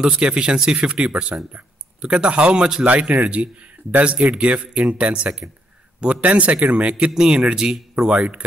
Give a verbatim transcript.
तो उसकी efficiency fifty percent है। तो कहता how much light energy does it give in ten second, वो टेन सेकेंड में कितनी एनर्जी प्रोवाइड